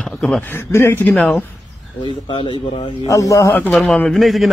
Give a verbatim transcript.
akbar bi nekk ci ginnaaw. Allahu akbar Mohamed bi nekk ci ginnaaw.